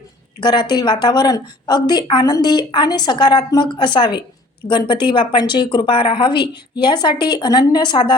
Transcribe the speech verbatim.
घरातील वातावरण अगदी आनंदी आणि सकारात्मक असावे. गणपती बाप्पांची कृपा राहावी यासाठी अनन्यसाधारण